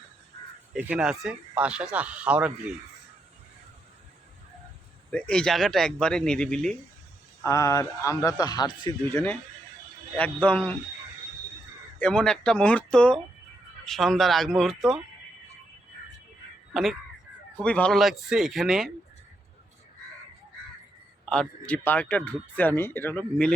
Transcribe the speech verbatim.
এখানে আছে পাশে আছে হাওড়া ব্রিজ। এই জায়গাটা একবারে নিরিবিলি। আর আমরা তো হাঁটছি দুজনে, একদম এমন একটা মুহূর্ত, সন্ধ্যার আগ মুহূর্ত, মানে খুবই ভালো লাগছে এখানে। আর যে পার্কটা ঢুকছে আমি, এটা হলো মিলে